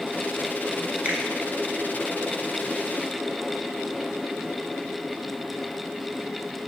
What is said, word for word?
(no speech)